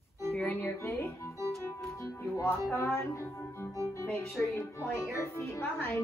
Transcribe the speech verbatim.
If you're in your V, you walk on. Make sure you point your feet behind